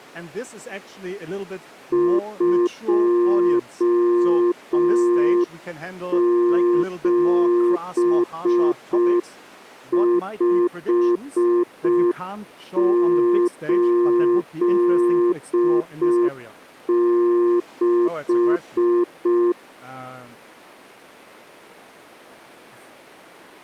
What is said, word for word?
and this is actually a little bit more mature audience. So on this stage we can handle like a little bit more crass, more harsher topics. What might be predictions that you can't show on the big stage, but that would be interesting to explore in this area? Oh, it's a question. Um,